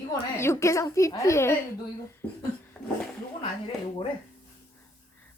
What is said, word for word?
이거네. 육개장 피피해. 아니, 너 이거 요건 아니래. 요거래.